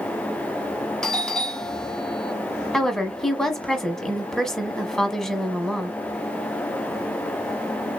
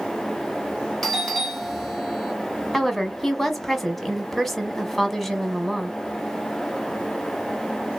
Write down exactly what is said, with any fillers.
However, he was present in the person of Father Gillenormand.